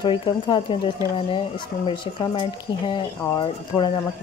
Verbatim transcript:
थोड़ी कम खाती हूँ तो इसलिए मैंने इसमें मिर्ची कम ऐड की हैं और थोड़ा नमक